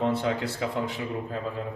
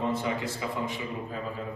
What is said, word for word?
मान सा कि इसका फंक्शनल ग्रुप है वगैरह।